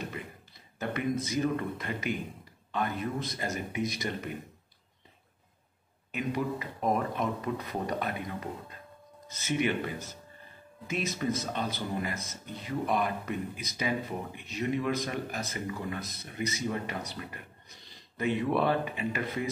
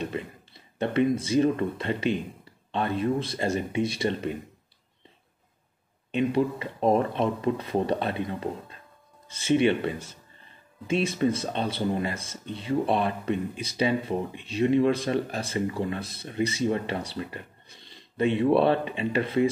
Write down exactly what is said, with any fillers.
to pin. The pins zero to thirteen are used as a digital pin, input or output for the Arduino board. Serial pins. These pins, also known as U A R T pin, stand for Universal Asynchronous Receiver Transmitter. The U A R T interface